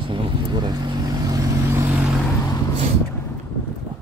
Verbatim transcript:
Seguro.